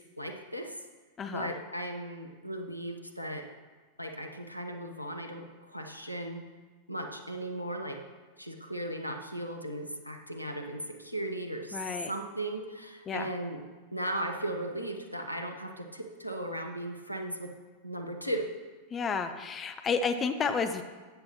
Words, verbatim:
like this, Uh-huh. but I'm relieved that, like, I can kinda move on. I don't question much anymore, like, she's clearly not healed and is acting out of insecurity or Right. something, Yeah. and now I feel relieved that I don't have to tiptoe around being friends with number two. Yeah. I I think that was